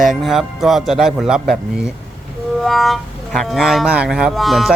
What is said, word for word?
แรงนะครับก็จะได้ผลลัพธ์แบบนี้หักง่ายมากนะครับเหมือน